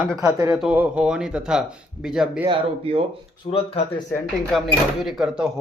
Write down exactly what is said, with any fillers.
ડાંગ ખાતે રહેતો હોવાની તથા બીજા બે આરોપીઓ સુરત ખાતે સેન્ટિંગ કામની મજૂરી કરતા